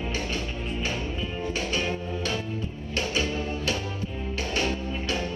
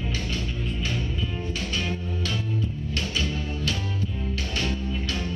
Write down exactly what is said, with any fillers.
(no speech)